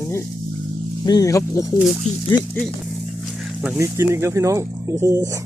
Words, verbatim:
นี่นี่ครับโอ้โหพี่หลังนี้กินอีกแล้วพี่น้องโอ้โห